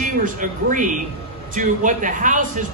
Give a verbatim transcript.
Receivers agree to what the House has